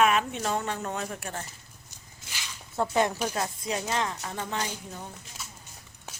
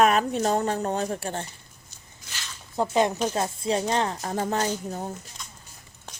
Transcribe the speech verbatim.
ร้านพี่น้องนางน้อยเพื่อนกันเลยสแปงเพื่อนกับเสียง่าอนามัยพี่น้อง